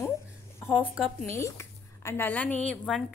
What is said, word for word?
half cup milk and అలానే one